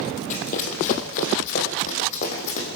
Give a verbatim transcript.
(no speech)